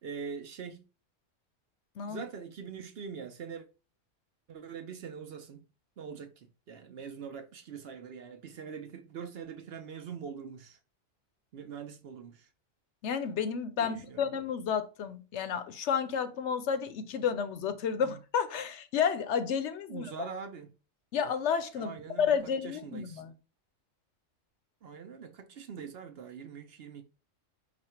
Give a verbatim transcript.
Ee, şey Ne oldu? zaten iki bin üçlüyüm ya. Sene böyle bir sene uzasın. Ne olacak ki? Yani mezuna bırakmış gibi sayılır yani. Bir senede bitir, dört senede bitiren mezun mu olurmuş? Mü- Mühendis mi olurmuş? Yani benim Diye ben bir düşünüyorum. dönem uzattım. Yani şu anki aklım olsaydı iki dönem uzatırdım. Yani acelemiz mi Uzar var? abi. Ya Allah aşkına bu Aynen kadar öyle. Kaç acelemiz mi yaşındayız? var? Aynen öyle. Kaç yaşındayız abi daha? yirmi üç, yirmi.